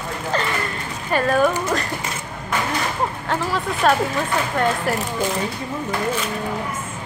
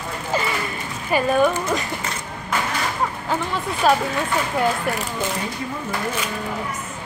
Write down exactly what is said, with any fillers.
Hello? Anong masasabi mo sa present ko?